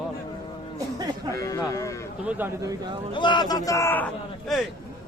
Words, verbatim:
না তুমি জানি তুমি